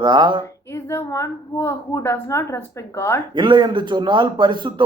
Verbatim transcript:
is the one who who does not respect God. இல்லை என்று சொன்னால் பரிசுத்த